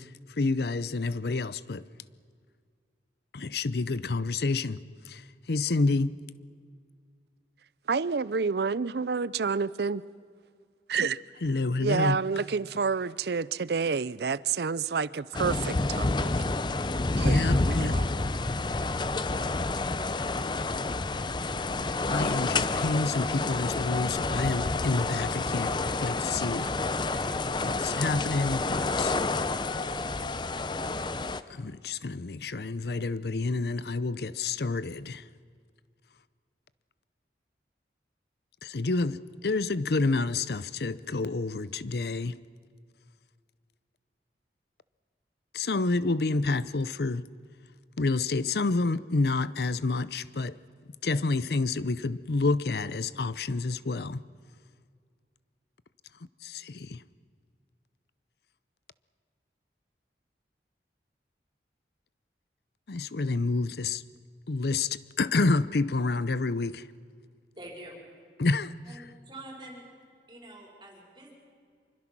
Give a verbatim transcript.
for you guys than everybody else, but it should be a good conversation. Hey, Cindy. Hi, everyone. Hello, Jonathan. Hello, hello. Yeah, I'm looking forward to today. That sounds like a perfect time. Yeah. I am paying some people into the room, so I am in the back. I can't quite see what's happening. I'm just going to make sure I invite everybody in, and then I will get started. Because I do have, there's a good amount of stuff to go over today. Some of it will be impactful for real estate. Some of them not as much, but definitely things that we could look at as options as well. Let's see. I swear they move this list of people around every week. They do. And Jonathan, you know, as a business,